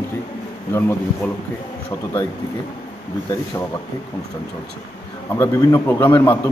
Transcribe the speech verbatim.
জন্মদিন উপলক্ষে সতেরো তারিখ থেকে দুই তারিখ সেবা পাক্ষিক অনুষ্ঠান চলছে। আমরা বিভিন্ন প্রোগ্রামের মাধ্যমে